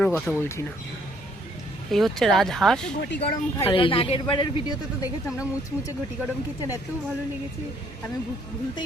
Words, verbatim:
কথা বলছি না। এই হচ্ছে রাজহাঁস ঘটি গরম খাই। আগের বারের ভিডিওতে তো দেখেছি আমরা মুচমুচে ঘটি গরম খেয়েছেন, এত ভালো লেগেছে আমি ভুলতে